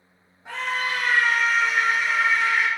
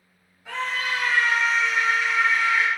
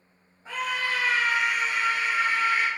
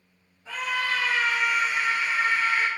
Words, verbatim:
(no speech)